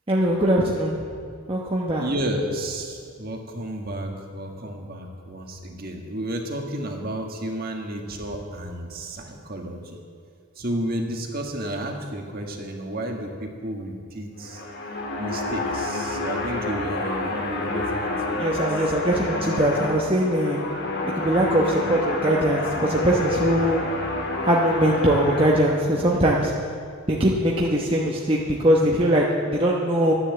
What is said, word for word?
Hello, good afternoon. Welcome back. Yes, welcome back, welcome back once again. We were talking about human nature and psychology. So we were discussing, I asked you a question, you know, why do people repeat mistakes? So I think you were, you were Yes, definitely. I yes, I'm getting into that. I was saying uh, it could be lack of support or guidance for some persons who have no mentor or guidance. So sometimes they keep making the same mistake because they feel like they don't know